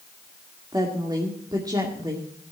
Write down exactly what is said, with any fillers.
Suddenly, but gently,